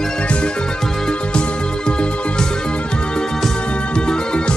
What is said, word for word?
(no speech)